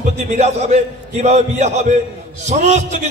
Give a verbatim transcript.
সম্পত্তি মিরাজ হবে, কিভাবে বিয়ে হবে, সমস্ত